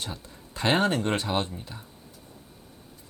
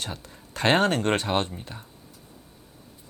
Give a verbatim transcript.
샷, 다양한 앵글을 잡아줍니다.